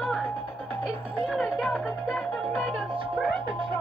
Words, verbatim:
It's you that got the death of Mega Scrappatron!